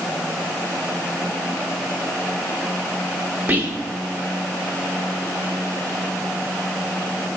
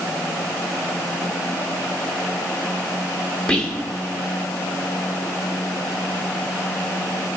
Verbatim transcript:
B.